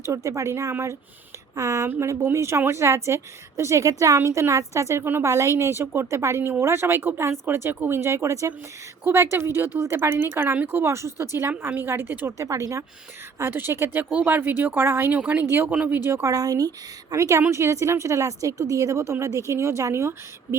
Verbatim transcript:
চড়তে পারি না, আমার মানে বমির সমস্যা আছে। তো সেক্ষেত্রে আমি তো নাচ টাচের কোনো বালাই নেই, এসব করতে পারিনি। ওরা সবাই খুব ডান্স করেছে, খুব এনজয় করেছে। খুব একটা ভিডিও তুলতে পারিনি কারণ আমি খুব অসুস্থ ছিলাম, আমি গাড়িতে চড়তে পারি না। তো সেক্ষেত্রে খুব আর ভিডিও করা হয়নি, ওখানে গিয়েও কোনো ভিডিও করা হয়নি। আমি কেমন সেজেছিলাম সেটা লাস্টে একটু দিয়ে দেবো, তোমরা দেখে নিও, জানিও।